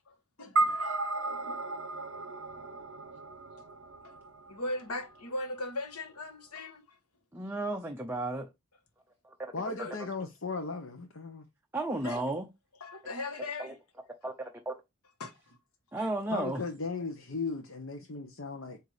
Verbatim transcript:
You going back? You going to convention, um, Steve? No, think about it. Why did they go with four eleven? What the hell? I don't know. What the hell, Danny? I don't know. Oh, because Danny was huge and makes me sound like